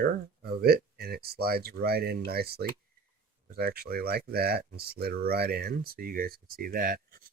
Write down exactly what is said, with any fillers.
of it, and it slides right in nicely. It was actually like that and slid right in, so you guys can see that.